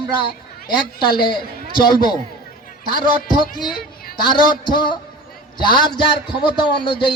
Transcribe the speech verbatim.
আমরা এক তালে চলবো। তার অর্থ কি? তার অর্থ যার যার ক্ষমতা অনুযায়ী